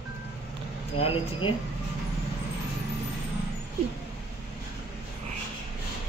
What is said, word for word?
यहाँ नीचे